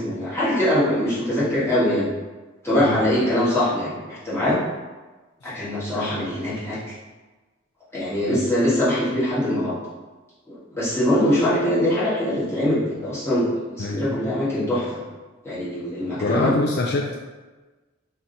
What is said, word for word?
حاجة كده أنا م مش متذكّر أوي يعني، كنت رايح على إيه كلام صاحبي يعني، رُحت معاه، أكلنا بصراحة من هناك أكل يعني لسه لسه باحلف بيه لحد النهارده، بس برضه مش معنى كده إن دي الحاجة الوحيدة اللي بتتعمل، أنت أصلًا إسكندرية أيوه. كلّها أماكن تحفة، يعني ال المكتبة. ورأيك وسط عشت؟